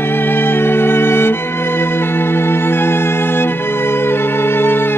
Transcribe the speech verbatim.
(no speech)